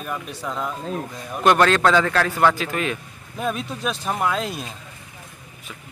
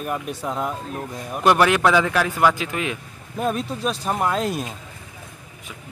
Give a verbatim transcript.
बेसहारा लोग हैं। कोई बड़ी पदाधिकारी से बातचीत हुई है? नहीं, अभी तो जस्ट हम आए ही हैं।